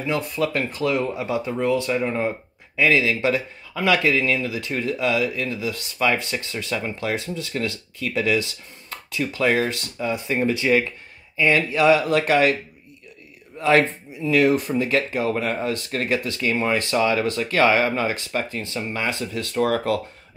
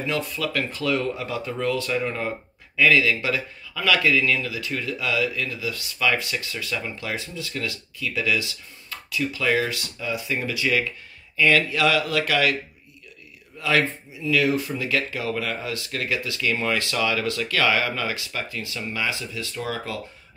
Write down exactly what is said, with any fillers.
I have no flipping clue about the rules. I don't know anything, but I'm not getting into the two, uh, into the five, six, or seven players. I'm just going to keep it as two players uh, thingamajig. And uh, like I, I knew from the get-go when I, I was going to get this game when I saw it, I was like, yeah, I'm not expecting some massive historical